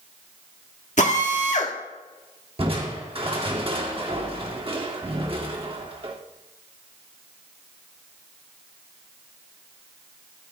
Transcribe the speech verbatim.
(no speech)